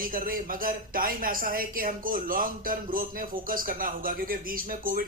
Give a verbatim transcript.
नहीं कर रहे, मगर टाइम ऐसा है कि हमको लॉन्ग टर्म ग्रोथ में फोकस करना होगा क्योंकि बीच में कोविड